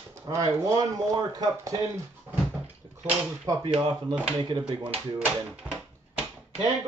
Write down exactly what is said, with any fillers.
All right, one more cup tin to close this puppy off, and let's make it a big one too. And can't go